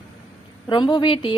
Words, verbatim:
ரொம்பவே